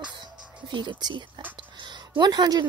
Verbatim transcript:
if you could see that. one hundred